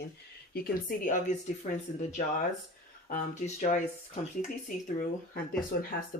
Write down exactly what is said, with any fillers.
You can see the obvious difference in the jaws. Um, this jar is completely see-through, and this one has the